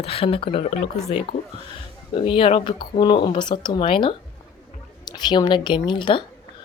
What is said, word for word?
دخلنا كنا بنقول لكم ازيكم، ويا رب تكونوا انبسطتوا معانا في يومنا الجميل ده،